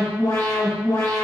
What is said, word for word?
Wow, wow.